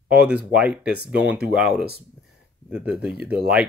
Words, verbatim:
all this white that's going throughout us, the, the, the, the light